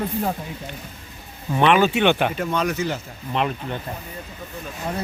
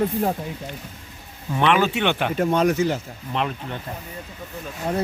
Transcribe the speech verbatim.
মালতী লতা, এটা মালতী লতা, মালতী লতা।